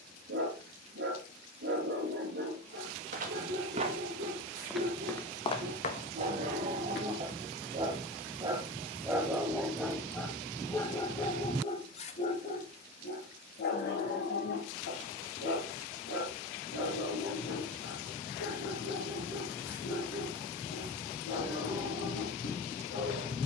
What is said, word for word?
(no speech)